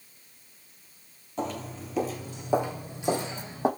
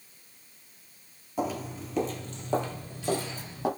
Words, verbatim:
(no speech)